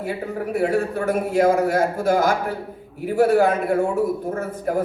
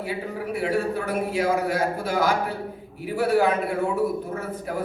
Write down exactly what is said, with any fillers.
எட்டிலிருந்து எழுத தொடங்கிய அவரது அற்புத ஆற்றல் இருபது ஆண்டுகளோடு துரதிர்ஷ்டவ